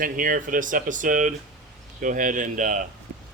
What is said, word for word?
Here for this episode. Go ahead and uh,